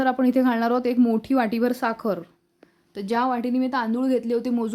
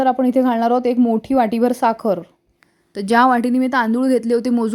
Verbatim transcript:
तर आपण इथे घालणार आहोत एक मोठी वाटीभर साखर. तर ज्या वाटीने मी तांदूळ घेतले होते मोजून